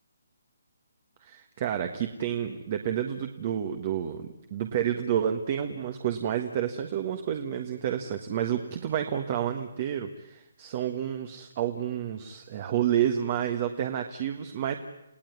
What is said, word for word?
Cara, aqui tem, dependendo do, do, do, do período do ano, tem algumas coisas mais interessantes e algumas coisas menos interessantes. Mas o que tu vai encontrar o ano inteiro são alguns, alguns é, rolês mais alternativos, mas